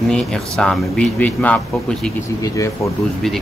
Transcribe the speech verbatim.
अपनी एग्जाम में बीच बीच में आपको किसी किसी के जो है फोटोज भी